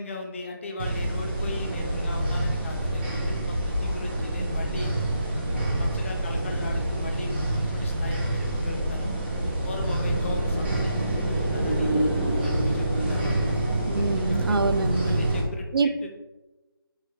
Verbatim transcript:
గా ఉంది. అంటే ఇవాళ నేను ఓడిపోయి నేను ఇలా ఉన్నానని కాదు. నేను కొత్త దిగులొచ్చి నేను మళ్ళీ మంచిగా కళకళలాడుతూ మళ్ళీ మునుపటి స్థాయికి వెళ్ళగలుగుతాను. పూర్వ వైభవం సంపాదించుకుంటున్నానని చెప్తున్నారు. అవునండి. మళ్ళీ చెప్పినట్టు